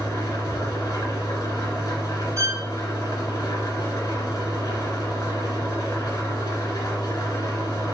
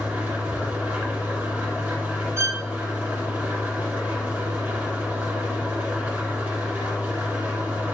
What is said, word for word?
(no speech)